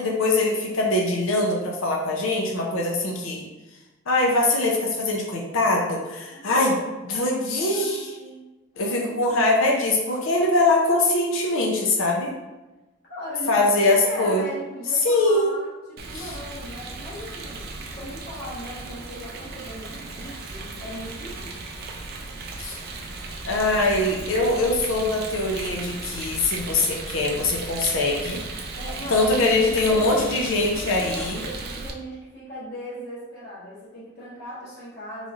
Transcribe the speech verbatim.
depois ele fica dedilhando pra falar com a gente, uma coisa assim que... Ai, vacilei, fica se fazendo de coitado. Ai, doidinho. Eu fico com raiva disso, porque ele vai lá conscientemente, sabe? Fazer as coisas. Sim. Ai, eu, eu sou da teoria de que se você quer, você consegue. Tanto que a gente tem um monte de gente aí